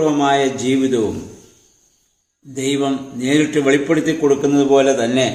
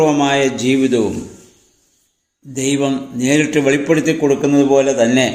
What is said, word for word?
മായ ജീവിതവും ദൈവം നേരിട്ട് വെളിപ്പെടുത്തി കൊടുക്കുന്നത് പോലെ തന്നെ